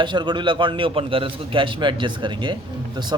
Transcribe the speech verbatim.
Cash और goodwill account नहीं open कर रहे, उसको कैश में एडजस्ट करेंगे। तो सब